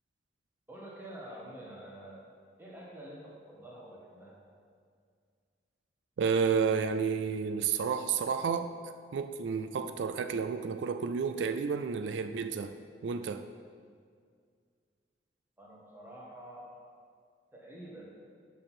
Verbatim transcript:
بقول لك ايه يا عمنا، ايه الاكله اللي انت بتفضلها وبتحبها؟ آه يعني الصراحة الصراحة ممكن أكتر أكلة ممكن أكلها كل يوم تقريبا اللي هي البيتزا. وأنت؟ انا بصراحه تقريبا